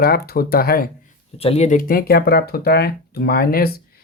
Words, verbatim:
प्राप्त होता है। तो चलिए देखते हैं क्या प्राप्त होता है। तो माइनस